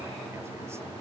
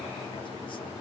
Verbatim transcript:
(no speech)